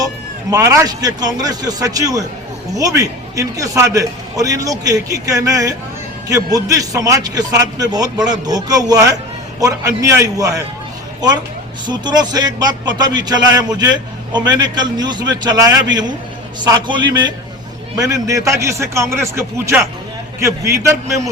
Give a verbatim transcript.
महाराष्ट्र के कांग्रेस के सचिव है वो भी इनके साथ है और इन लोग के एक ही कहना है कि बुद्धिस्ट समाज के साथ में बहुत बड़ा धोखा हुआ है और अन्याय हुआ है। और सूत्रों से एक बात पता भी चला है मुझे और मैंने कल न्यूज में चलाया भी हूँ। साकोली में मैंने नेताजी से कांग्रेस के पूछा कि विदर्भ में